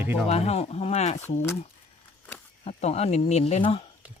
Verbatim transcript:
เพราะว่าเฮาเฮามาสูงเฮาต้องเอาเน้นๆเลยเนาะ